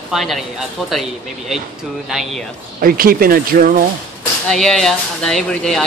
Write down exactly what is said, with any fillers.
Finally, uh, totally maybe eight to nine years. Are you keeping a journal? Uh, yeah, yeah. And every day I